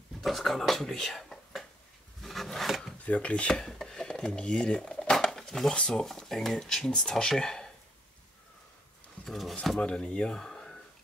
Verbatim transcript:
Das kann natürlich wirklich in jede noch so enge Jeans-Tasche. Was haben wir denn hier?